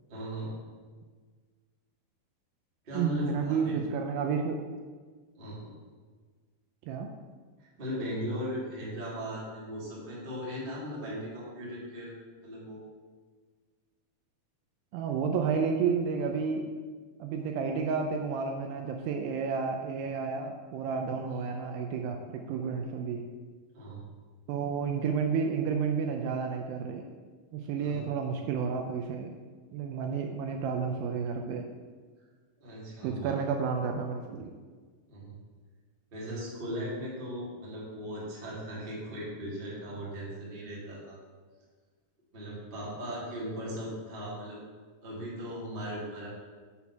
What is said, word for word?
क्या मतलब मेरा टीम काफी। स्विच करने का भी। हम्म, क्या? मतलब बेंगलोर हैदराबाद वो सब में तो है ना, मतलब आईटी कंप्यूटर के मतलब वो। हाँ वो तो है, लेकिन देख अभी, अभी देख आईटी का तेरे को मालूम है ना, जब से ए ए आया पूरा डाउन हो गया ना आईटी का रिक्रूटमेंट में भी। हाँ। तो इंक्रीमेंट भी इंक्रीमेंट भी ना ज़्यादा नहीं कर रहे, इसीलिए हाँ। थोड़ा मुश्किल हो रहा पैसे। मनी मनी प्रॉब्लम्स हो रहे घर पे। अच्छा स्विच करने का हाँ। प्लान कर रहा हूँ इसलिए। हम्म। वैसे स्कूल लाइफ में तो मतलब वो अच्छा था कि कोई फ्यूचर का वो टेंशन नहीं रहता था। मतलब पापा के ऊपर सब था, मतलब अभी तो हमारे ऊपर